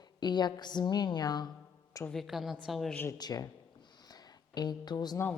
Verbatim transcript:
i jak zmienia człowieka na całe życie. I tu znowu